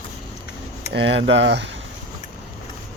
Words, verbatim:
And uh,